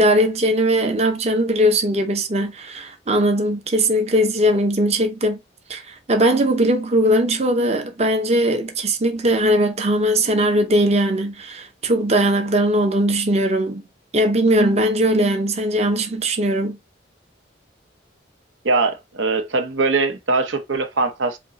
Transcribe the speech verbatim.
idare edeceğini ve ne yapacağını biliyorsun gibisine. Anladım. Kesinlikle izleyeceğim. İlgimi çekti. Ya bence bu bilim kurguların çoğu da bence kesinlikle hani böyle tamamen senaryo değil yani. Çok dayanakların olduğunu düşünüyorum. Ya bilmiyorum, bence öyle yani. Sence yanlış mı düşünüyorum? Ya e, tabii böyle daha çok böyle fantastik